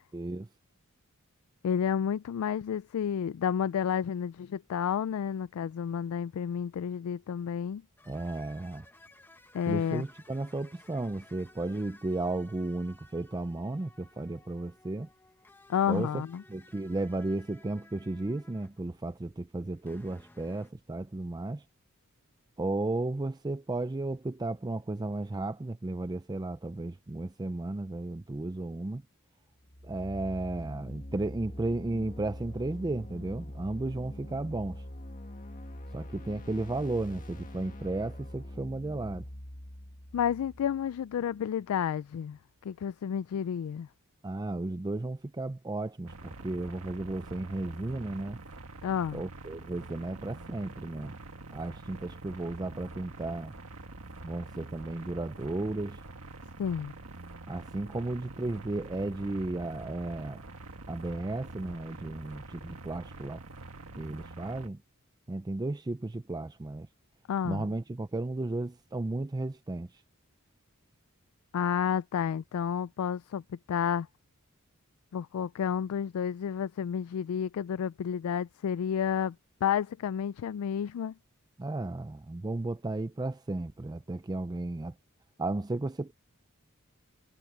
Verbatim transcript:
Isso. Ele é muito mais desse da modelagem no digital, né? No caso, mandar imprimir em três D também. É, por isso que a É, gente tá nessa opção. Você pode ter algo único feito à mão, né? Que eu faria para você. Ou você aham. que levaria esse tempo que eu te disse, né? Pelo fato de eu ter que fazer todas as peças, tá, e tudo mais. Ou você pode optar por uma coisa mais rápida, que levaria, sei lá, talvez algumas semanas, aí duas ou uma. É, tre- impre- impressa em três D, entendeu? Ambos vão ficar bons. Só que tem aquele valor, né? Esse aqui foi impresso e esse aqui foi modelado. Mas em termos de durabilidade, o que que você me diria? Ah, os dois vão ficar ótimos, porque eu vou fazer pra você em resina, né? Ah, Ou seja, resina é para sempre, né? As tintas que eu vou usar para pintar vão ser também duradouras. sim. Assim como o de três D é de a- é, A B S, né? É de um tipo de plástico lá que eles fazem. Né? Tem dois tipos de plástico, mas Ah. normalmente qualquer um dos dois são muito resistentes. Ah, tá. Então eu posso optar por qualquer um dos dois e você me diria que a durabilidade seria basicamente a mesma. Ah, vamos botar aí para sempre, até que alguém, a, a não ser que você